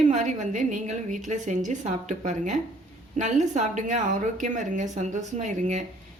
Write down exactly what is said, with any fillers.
இதே மாதிரி வந்து நீங்களும் வீட்டில் செஞ்சு சாப்பிட்டு பாருங்கள். நல்லா சாப்பிடுங்க, ஆரோக்கியமாக இருங்க, சந்தோஷமாக இருங்க.